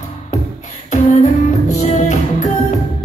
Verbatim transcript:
(no speech)